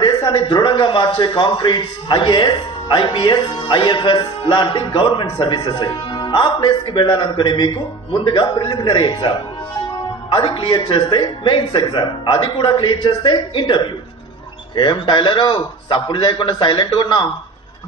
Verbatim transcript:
దేశాన్ని దృఢంగా మార్చే కాంక్రీట్స్ ఐఏఎస్ ఐపీఎస్ ఐఎఫ్ఎస్ లాంటి గవర్నమెంట్ సర్వీసెస్. ఆ ప్లేస్ కి వెళ్ళాలనుకునే మీకు ముందుగా ప్రిలిమినరీ ఎగ్జామ్, అది క్లియర్ చేస్తే మెయిన్స్ ఎగ్జామ్, అది కూడా క్లియర్ చేస్తే ఇంటర్వ్యూ. ఏం టైలరు సప్పుడు చేయకుండా సైలెంట్ గా ఉన్నావు?